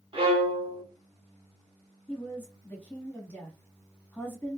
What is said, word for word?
He was the king of death, husband